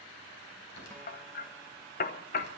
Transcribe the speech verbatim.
(no speech)